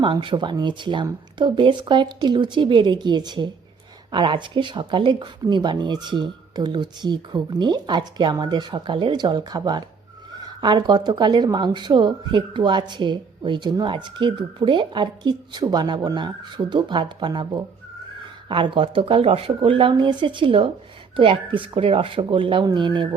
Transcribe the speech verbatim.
মাংস বানিয়েছিলাম, তো বেশ কয়েকটি লুচি বেড়ে গিয়েছে। আর আজকে সকালে ঘুগনি বানিয়েছি, তো লুচি ঘুগনি আজকে আমাদের সকালের জলখাবার। আর গতকালের মাংস একটু আছে, ওই জন্য আজকে দুপুরে আর কিচ্ছু বানাবো না, শুধু ভাত বানাবো। আর গতকাল রসগোল্লাও নিয়ে এসেছিল, তো এক পিস করে রসগোল্লাও নিয়ে নেব।